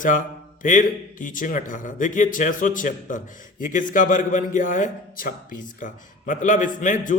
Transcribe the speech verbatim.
फिर टीचिंग अठारह। देखिए छः सौ छिहत्तर ये किसका वर्ग बन गया है, छब्बीस का। मतलब इसमें जो